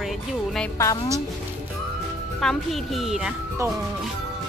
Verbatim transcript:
อยู่ในปั๊มปั๊มพีทีนะตรง